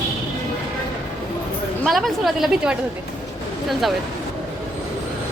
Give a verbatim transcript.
मला पण सुरुवातीला भीती वाटत होती. चल जाऊयात.